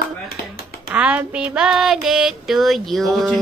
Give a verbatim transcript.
Happy birthday to you.